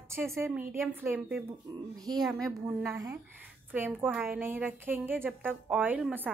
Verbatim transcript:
अच्छे से medium flame पे ही हमें भूनना है। फ्लेम को हाई नहीं रखेंगे जब तक ऑयल मसाला